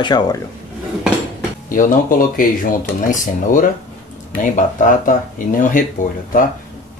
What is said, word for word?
Já óleo. E eu não coloquei junto nem cenoura, nem batata e nem um repolho, tá?